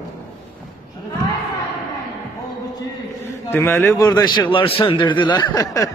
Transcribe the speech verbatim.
Deməli, burada işıqlar söndürdülər.